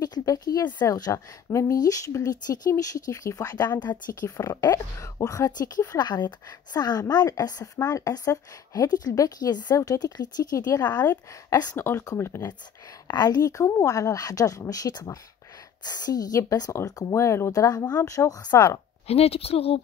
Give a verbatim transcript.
ديك الباكيه الزوجه، ما ميش بلي التيكي ماشي كيف كيف، وحده عندها التيكي في الرقيق والاخرى تيكي في العريض. ساعه مع الاسف مع الاسف هذيك الباكيه الزوجه هذيك اللي التيكي ديالها عريض، اسنقول لكم البنات عليكم وعلى الحجر ماشي تمر تسيب، بس ما نقول لكم والو، دراهمها مشاو خساره. هنا جبت الغبار